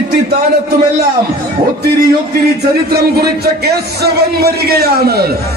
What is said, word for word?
സ്ഥാനത്തുമെല്ലാം ഒത്തിരി ഒത്തിരി ചരിത്രം കുറിച്ച കേശവൻ വരികയാണ്.